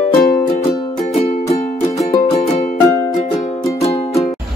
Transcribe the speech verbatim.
(no speech)